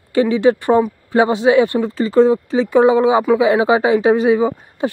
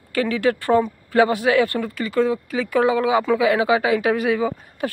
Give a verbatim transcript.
Candidate form fill up আছে এই অপশনটোত click কৰিব ক্লিক কৰাৰ লগে লগে আপোনালোকে এনেকুৱা এটা ইন্টাৰভিউ আহিব।